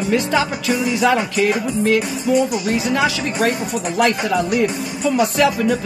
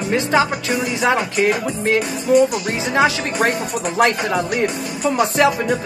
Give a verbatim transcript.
Missed opportunities I don't care to admit. More of a reason I should be grateful for the life that I live. Put myself in the